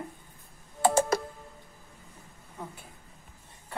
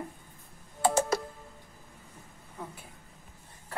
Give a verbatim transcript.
Okay.